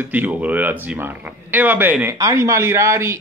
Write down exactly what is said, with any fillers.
quello della Zimarra. E va bene, animali rari